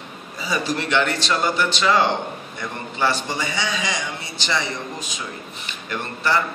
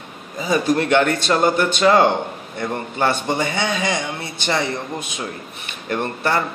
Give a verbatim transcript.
তুমি গাড়ি চালাতে চাও এবং প্লাস বলে হ্যাঁ হ্যাঁ আমি চাই অবশ্যই, এবং তার